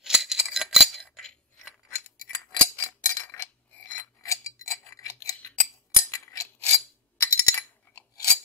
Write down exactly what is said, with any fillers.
(no speech)